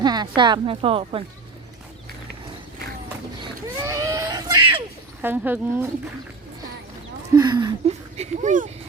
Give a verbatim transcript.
หาสามให้พ่อคนทั้งหึง